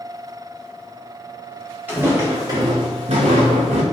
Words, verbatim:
(no speech)